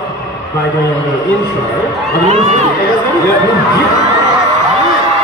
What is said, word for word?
by doing the intro.